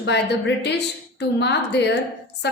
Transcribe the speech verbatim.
by the British to mark their